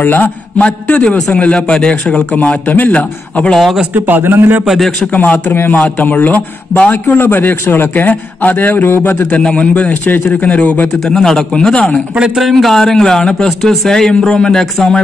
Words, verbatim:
ഉള്ള മറ്റു ദിവസങ്ങളിലെ പരീക്ഷകൾക്ക് മാറ്റമില്ല. അപ്പോൾ ഓഗസ്റ്റ് പതിനൊന്നിലെ പരീക്ഷയ്ക്ക് മാത്രമേ മാറ്റമുള്ളൂ. ബാക്കിയുള്ള പരീക്ഷകളൊക്കെ അതേ രൂപത്തിൽ തന്നെ മുൻപ് നിശ്ചയിച്ചിരിക്കുന്ന രൂപത്തിൽ തന്നെ നടക്കുന്നതാണ്. അപ്പോൾ ഇത്രയും കാര്യങ്ങളാണ് plus two say improvement exam